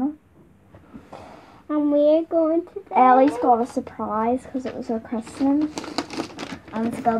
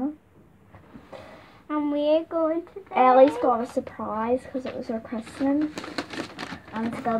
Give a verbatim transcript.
And we're going to Ellie's got a surprise because it was her christening. And it's going